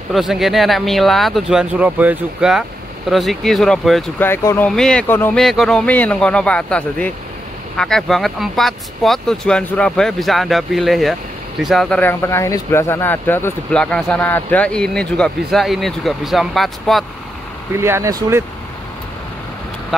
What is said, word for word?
Terus yang kene enek Mila tujuan Surabaya juga. Terus iki Surabaya juga ekonomi, ekonomi, ekonomi nang kono Pak atas. Jadi akeh banget empat spot tujuan Surabaya bisa Anda pilih ya. Di shelter yang tengah ini sebelah sana ada, terus di belakang sana ada, ini juga bisa, ini juga bisa, empat spot. Pilihannya sulit.